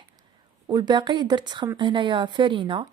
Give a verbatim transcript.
والباقي درت خم... هنايا فرينه